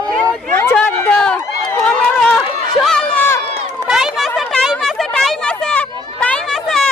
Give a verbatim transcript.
চোদ্দ, পনেরো, ষোলো, টাইম আছে টাইম আছে টাইম আছে টাইম আছে।